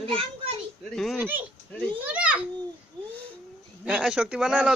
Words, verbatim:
হ্যাঁ শক্তি বানালো